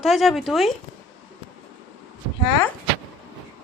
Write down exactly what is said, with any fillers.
কোথায় যাবি তুই? হ্যাঁ